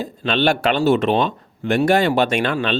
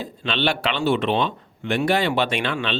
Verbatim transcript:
நல்லா கலந்து விட்டுருவோம். வெங்காயம் பார்த்திங்கன்னா நல்ல